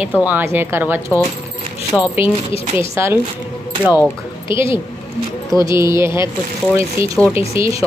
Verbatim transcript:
तो आज है करवा चौथ शॉपिंग स्पेशल ब्लॉग, ठीक है जी। तो जी ये है कुछ थोड़ी सी छोटी सी